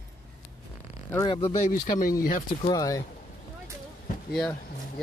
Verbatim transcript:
Hurry up, the baby's coming, you have to cry. No, I don't. Yeah. yeah.